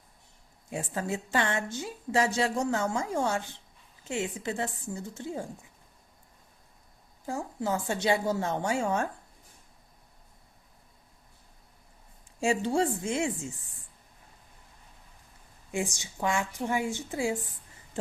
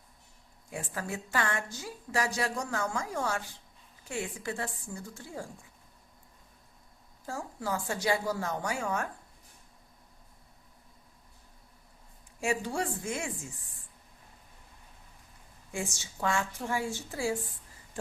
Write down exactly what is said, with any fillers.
esta metade da diagonal maior, que é esse pedacinho do triângulo. Então, nossa diagonal maior é duas vezes este quatro raiz de três.